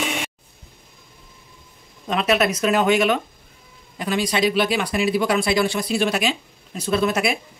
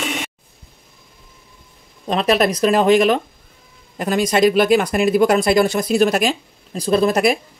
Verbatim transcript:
আমার তেলটা মিক্স করে নেওয়া হয়ে গেল। এখন আমি সাইডেরগুলোকে মাঝখানে এনে দিব, কারণ সাইডে অনেক সময় চিনি জমে থাকে, সুগার জমে থাকে।